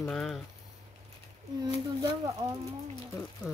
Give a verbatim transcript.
Ma. Hmm, sudah nggak omong.